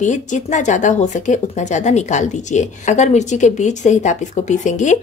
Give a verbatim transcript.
बीज जितना ज्यादा हो सके उतना ज्यादा निकाल दीजिए। अगर मिर्ची के बीज सहित आप इसको पीसेंगे